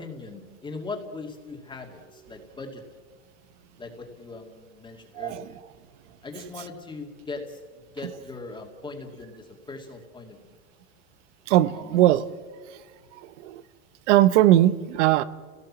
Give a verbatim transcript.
opinion, in what ways do habits like budgeting, like what you um, mentioned earlier? I just wanted to get get your uh, point of view on this, a personal point of view Um, on this. well, um, for me, uh,